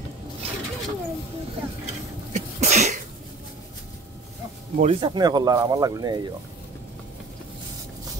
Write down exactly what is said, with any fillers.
মরিচ আপনি হল্লার আমার লাগবে না এই